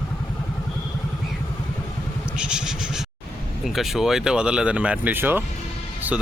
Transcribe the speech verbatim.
ఇంకా షో అయితే వదలలేదండి, matinee show.